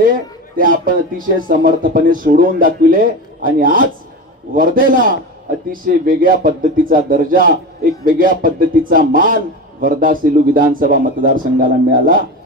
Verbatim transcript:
ते आपण अतिशय समर्थपणे सोडवून दाखविले आणि आज वर्धेला अतिशय वेगळ्या पद्धतीचा दर्जा, एक वेगळ्या पद्धतीचा मान वर्धा सेलू विधानसभा मतदारसंघाला मिळाला।